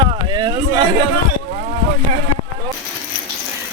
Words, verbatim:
Yes.